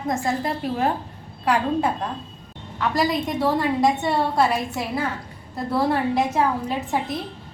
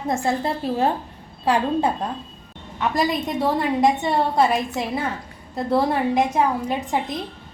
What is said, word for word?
नसेल तर पिवळं काढून टाका। आपल्याला इथे दोन अंड्याचं करायचं आहे ना, तर दोन अंड्याच्या ऑमलेटसाठी